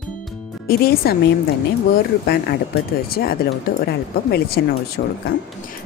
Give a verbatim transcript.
ഇതേ സമയം തന്നെ വേറൊരു പാൻ അടുപ്പത്ത് വെച്ച് അതിലോട്ട് ഒരല്പം വെളിച്ചെണ്ണ ഒഴിച്ചു കൊടുക്കാം.